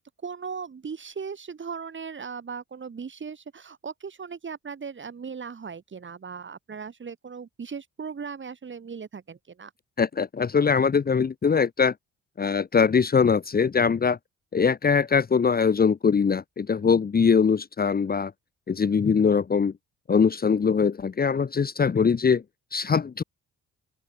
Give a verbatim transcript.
কোনো বিশেষ ধরনের আ বা কোনো বিশেষ অকেশন এ কি আপনাদের আ মেলা হয় কিনা? বা আপনারা আসলে কোনো বিশেষ প্রোগ্রামে আসলে মিলে থাকেন কিনা? আসলে আমাদের ফ্যামিলিতে না একটা আ ট্র্যাডিশন আছে যে আমরা একা, একা কোনো আয়োজন করি না। এটা হোক বিয়ে অনুষ্ঠান বা এই যে বিভিন্ন রকম অনুষ্ঠানগুলো হয়ে থাকে। আমরা চেষ্টা করি যে সাধ্য